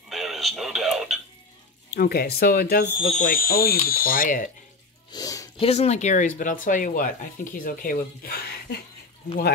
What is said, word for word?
There is no doubt. Okay, so it does look like... Oh, you be quiet. He doesn't like Aries, but I'll tell you what. I think he's okay with... What?